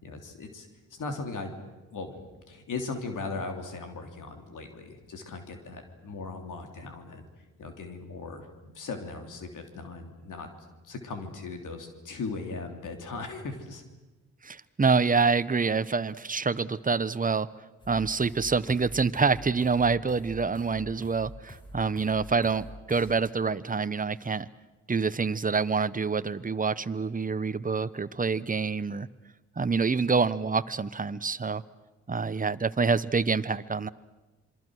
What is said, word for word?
You know, it's it's it's not something I well, it's something rather I will say I'm working on lately. Just kind of get that more on lockdown and you know getting more seven hours sleep if not not succumbing to those two a m bedtimes. No, yeah, I agree. I've, I've struggled with that as well. Um, sleep is something that's impacted, you know, my ability to unwind as well. Um, you know, if I don't go to bed at the right time, you know, I can't do the things that I want to do, whether it be watch a movie or read a book or play a game or, um, you know, even go on a walk sometimes. So, uh, yeah, it definitely has a big impact on that.